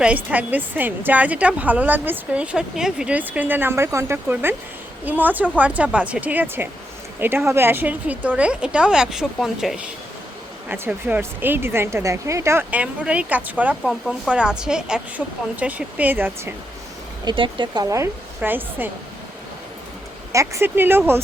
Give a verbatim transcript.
Price থাকবে same. যার যেটা ভালো লাগবে স্ক্রিনশট নিয়ে ভিডিও স্ক্রিনে নাম্বারে কন্ট্যাক্ট করবেন। ইমো আছে, হোয়াটসঅ্যাপ আছে, ঠিক আছে। এটা হবে অ্যাশের ভিতরে, এটাও একশো পঞ্চাশ। আচ্ছা ভিউয়ার্স, এই ডিজাইনটা দেখেন, এটাও এমব্রয়ডারি কাজ করা পমপম করা আছে, একশো পঞ্চাশে পেয়ে যাচ্ছেন। এটা একটা কালার, প্রাইস সেম। এক সেট নিলেও হোল